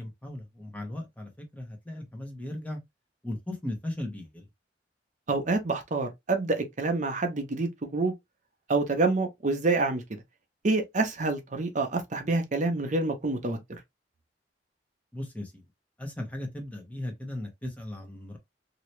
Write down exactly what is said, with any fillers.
محاولة، ومع الوقت على فكرة هتلاقي الحماس بيرجع والخوف من الفشل بيقل. أوقات باحتار أبدأ الكلام مع حد جديد في جروب أو تجمُّع وإزاي أعمل كده؟ إيه أسهل طريقة أفتح بيها كلام من غير ما أكون متوتر؟ بُص يا سيدي، أسهل حاجة تبدأ بيها كده إنك تسأل عن